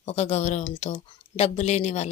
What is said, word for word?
ఒక గౌరవంతో, డబ్బు లేని వాళ్ళ